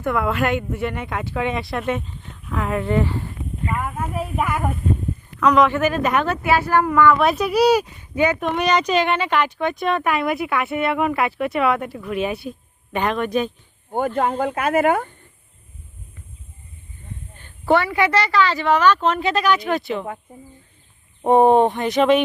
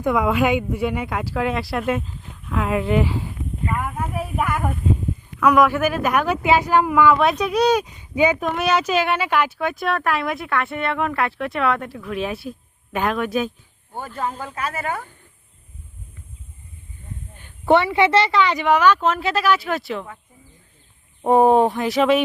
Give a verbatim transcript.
তো বাবারাই দুজনে কাজ করে একসাথে। আর আমার বাবার সাথে দেখা করতে আসলাম। মা বলছে কি যে তুমি আছে এখানে কাজ করছো, তাই আমি বলছি কাছে যখন কাজ করছো বাবা তো একটু ঘুরে আসি, দেখা করে যাই। ও জঙ্গল কাজেরও কোন খেতে কাজ বাবা, কোন খেতে কাজ করছো? ও এইসব এই